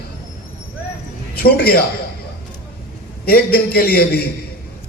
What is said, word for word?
छूट गया एक दिन के लिए भी